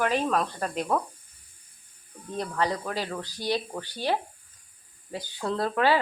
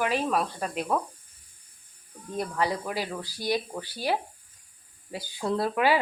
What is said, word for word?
পরেই মাংসটা দেব, দিয়ে ভালো করে রসিয়ে কষিয়ে বেশ সুন্দর করে